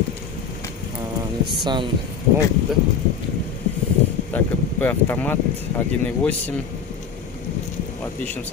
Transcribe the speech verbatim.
Nissan Note, да? Так, купе автомат один и восемь в отличном состоянии.